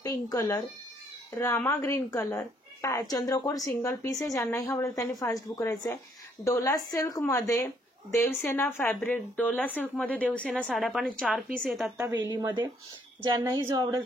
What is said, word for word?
Pink colour, Rama green colour, चंद्रकोर single piece आहे. ज्यांनाही आवडेल त्यांनी फास्ट बुक करायचं आहे. डोला सिल्क मध्ये देवसेना फॅब्रिक, डोला सिल्क मध्ये देवसेना साड्या पण चार पीस आहेत आता वेलीमध्ये. ज्यांनाही जो आवडेल